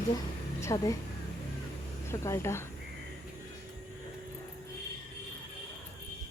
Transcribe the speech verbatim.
যে ছাদে সকালটা